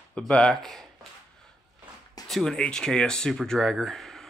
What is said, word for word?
the back to an H K S Super Dragger.